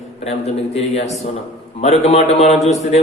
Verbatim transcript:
ప్రేమతో మీకు తెలియజేస్తున్నాం. మరొక మాట మనం చూస్తే